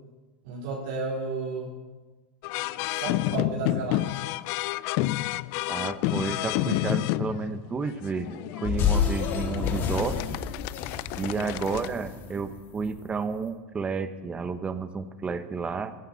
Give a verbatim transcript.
muito hotel só top das galáxias. Ah, foi, já fui já pelo menos duas vezes. Fui uma vez em um resort e agora eu fui para um flat, alugamos um flat lá